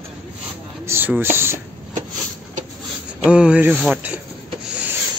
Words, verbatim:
shoes. Oh, very hot.